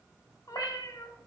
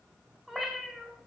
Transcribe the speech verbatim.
(no speech)